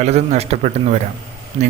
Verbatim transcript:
പലതും നഷ്ടപ്പെട്ടെന്ന് വരാം.